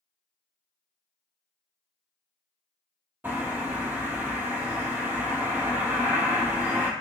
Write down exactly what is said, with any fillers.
(no speech)